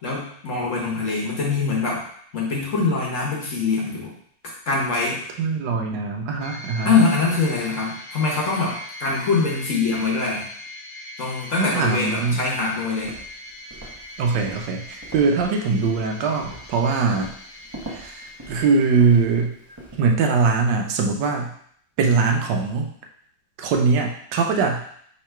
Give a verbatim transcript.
แล้วมองลงไปตรงทะเลมันจะมีเหมือนแบบเหมือนเป็นทุ่นลอยน้ำเป็นสี่เหลี่ยมอยู่กันไว้ทุ่นลอยน้ำอ่ะฮะอ่ะฮะอ่าอันนั้นคืออะไรนะครับทำไมเขาต้องแบบกันทุ่นเป็นสี่เหลี่ยมไว้ด้วยตรงตั้งแต่บริเวณแบบชายหาดเลยโอเคโอเคคือเท่าที่ผมดูนะก็เพราะว่าคือเหมือนแต่ละร้านอ่ะสมมติว่าเป็นร้านของคนนี้เขาก็จะ